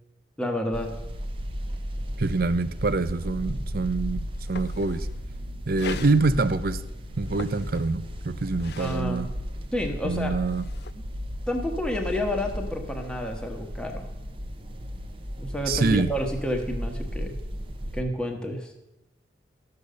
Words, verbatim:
la verdad. Que finalmente para eso son, son, son los hobbies. Eh, y pues tampoco es un hobby tan caro, ¿no? Creo que si uno paga Ah, una, sí, o sea, una- tampoco lo llamaría barato, pero para nada es algo caro. O sea, dependiendo Sí, ahora sí que del gimnasio que, que encuentres.